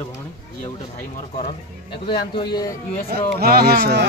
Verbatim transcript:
भौणी ये गोटे भाई मोर करन एको तो जानथो ये यूएस रो